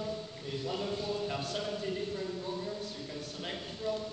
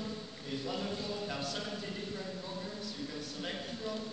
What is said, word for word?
is wonderful. There are seventy different programs you can select from.